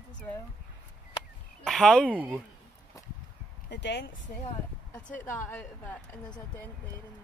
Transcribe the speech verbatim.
as well. How? The dent's there. I took that out of it and there's a dent there. And